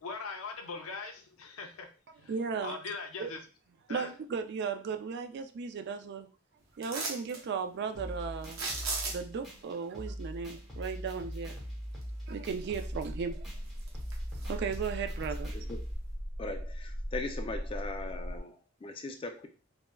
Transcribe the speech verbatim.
Were I audible, guys? Yeah. Or did I just... No, good. You are good. We are just busy. That's all. Yeah, we can give to our brother uh, the Duke. Uh, who is the name? Right down here. We can hear from him. Okay, go ahead, brother. All right. Thank you so much, uh, my sister.